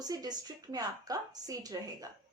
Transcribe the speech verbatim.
उसी डिस्ट्रिक्ट में आपका सीट रहेगा।